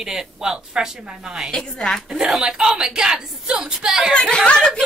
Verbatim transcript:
it while it's fresh in my mind. Exactly. And then I'm like, oh my god, this is so much better. I'm like, how do